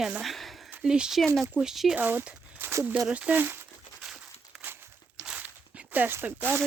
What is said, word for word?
Ліщина кущі, а от тут де росте теж так кажуть.